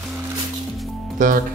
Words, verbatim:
Так.